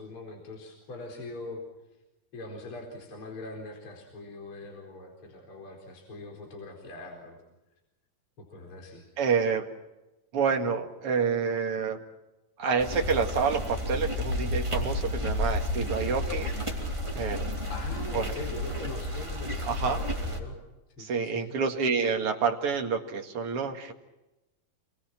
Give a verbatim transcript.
momentos, ¿cuál ha sido, digamos, el artista más grande al que has podido ver o al que, o al que has podido fotografiar o, o cosas así? Eh, bueno, eh, a ese que lanzaba los pasteles, que es un D J famoso que se llama Steve Aoki. eh, Ah, ¿en bueno, serio? Yo lo conozco, no lo ajá, sabía, claro. Sí, sí, sí, sí. incluso, y en la parte de lo que son los